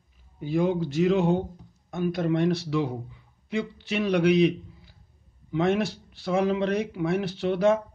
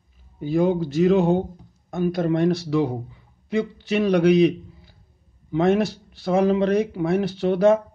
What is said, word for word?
योग जीरो हो, अंतर माइनस दो हो। उपयुक्त चिन्ह लगाइए। माइनस सवाल नंबर एक माइनस चौदह